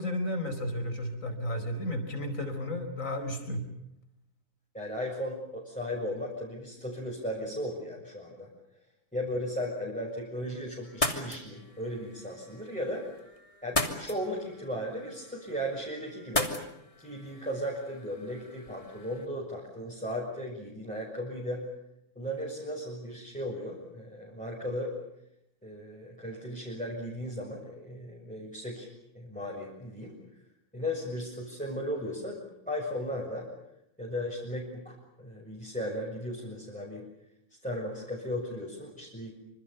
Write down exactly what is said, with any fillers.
üzerinden mesaj veriyor çocuklar Gazi'ye, değil mi? Kimin telefonu daha üstün? Yani iPhone sahibi olmak tabii bir statü göstergesi oldu yani şu anda. Ya böyle sen hani ben teknolojiyle çok içli dışlıyım, öyle bir insansındır ya da yani çoğunluk itibariyle bir statü yani şeydeki gibi giydiğin kazaktı, gömlekti, pantolondu, taktığın saatte, giydiğin ayakkabıydı. Bunların hepsi nasıl bir şey oluyor? E, markalı, e, kaliteli şeyler giydiğin zaman e, ve yüksek e, maliyetli diyeyim. E, nasıl bir statü sembolü oluyorsa iPhone'larda ya da işte MacBook e, bilgisayarlar gidiyorsun mesela bir Starbucks kafeye oturuyorsun, işte bir